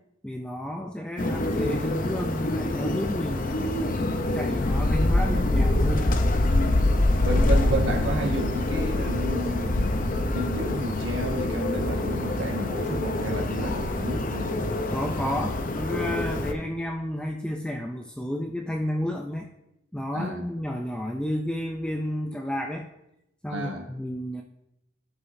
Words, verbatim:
vì nó sẽ hạn chế chấn thương, thì lại nó giúp mình chạy nó thanh thoát nhẹ hơn. Vân vân vân lại có hay dùng cái treo trong đấy có có thấy anh em hay chia sẻ một số những cái thanh năng lượng ấy, nó à. nhỏ nhỏ như cái viên kẹo lạc ấy, xong à. mình